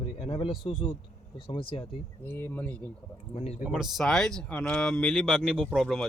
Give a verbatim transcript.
એના પહેલાં શું શું સમસ્યા હતી એ મનીષભાઈ ખબર મનીષભાઈ અમારે સાઇઝ અને મિલીબાગની બહુ પ્રોબ્લેમ હતી.